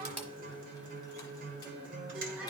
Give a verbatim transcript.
(no speech)